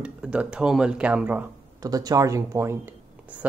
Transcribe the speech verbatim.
the thermal camera to the charging point.